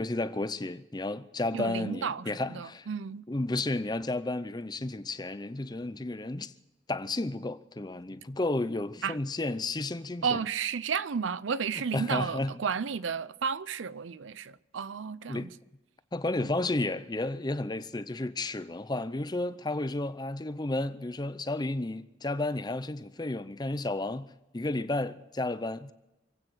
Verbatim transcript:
尤其在国企，你要加班，有领导你你还，什么的，嗯，嗯，不是你要加班，比如说你申请钱，人就觉得你这个人党性不够，对吧？你不够有奉啊，献牺牲精哦，神。是这样吗？我以为是领导管理的方式，我以为是，哦，这样子，他管理的方式也也也很类似，就是齿轮化。比如说，他会说啊，这个部门，比如说小李，你加班你还要申请费用，你看人小王一个礼拜加了班，